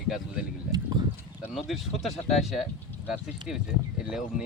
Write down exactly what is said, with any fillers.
গাছ বুঝালি গেলে নদীর স্রোতের সাথে আসে গাছ সৃষ্টি হয়েছে এলে অমনি